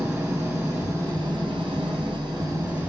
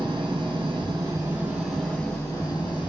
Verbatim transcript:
(no speech)